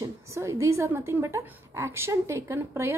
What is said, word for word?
So these are nothing but a action taken prior